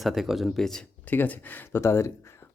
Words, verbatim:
সাথে কজন পেয়েছে, ঠিক আছে? তো তাদের